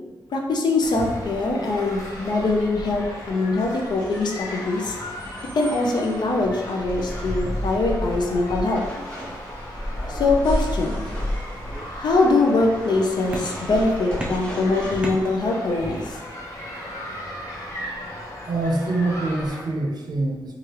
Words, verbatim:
Practicing self-care and modeling health, I mean, healthy coping strategies, it can also encourage others to prioritize mental health. So, question: how do workplaces benefit from promoting mental health awareness? Uh, stigma creates fear, shame,